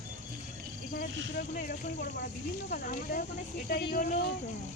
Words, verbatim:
এখানে টুকরোগুলো এরকমই বড় বড় বিভিন্ন কালার। এটা এটা ইয়েলো